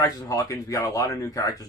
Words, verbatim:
Characters in Hawkins, we got a lot of new characters.